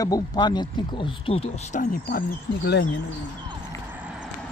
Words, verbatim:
Był pamiętnik, tu stanie pamiętnik Leninowi.